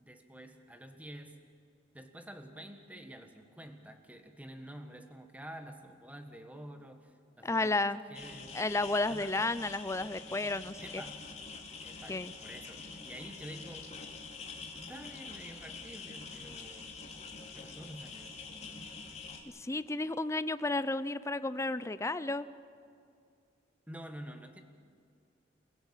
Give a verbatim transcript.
después a los diez, después a los veinte y a los cincuenta, que tienen nombres como que, ah, las bodas de oro, las A bodas de no sé la, qué. a las bodas de lana, las bodas de cuero, no sé qué. Epa, exacto, por eso. Y ahí yo digo, está bien, medio factible, pero, pero todos los años. Sí, tienes un año para reunir para comprar un regalo. No, no, no, no tiene.